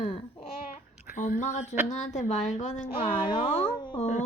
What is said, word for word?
엄마가 준호한테 말 거는 거 알아? 어.